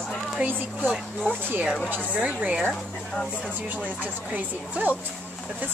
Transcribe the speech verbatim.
Crazy Quilt Courtier, which is very rare um, because usually it's just Crazy Quilt, but this